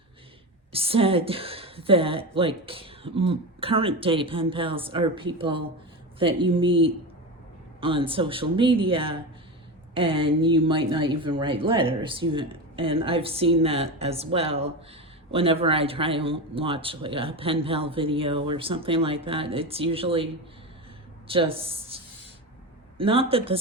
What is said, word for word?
said that, like, current day pen pals are people that you meet on social media and you might not even write letters. You and I've seen that as well. Whenever I try and watch like a pen pal video or something like that, it's usually just not that the